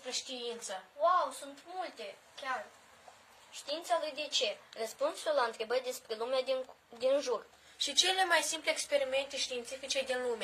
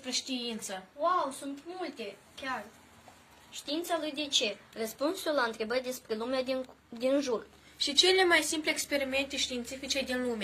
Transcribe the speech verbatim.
despre știință. Wow, sunt multe, chiar. Știința lui de ce? Răspunsul la întrebări despre lumea din, din jur. Și cele mai simple experimente științifice din lume.